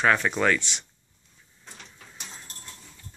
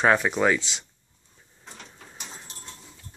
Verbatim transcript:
traffic lights.